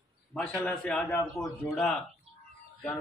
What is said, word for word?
माशाल्लाह से आज आपको जोड़ा